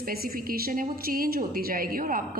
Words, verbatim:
specification है वो change होती जाएगी और आपका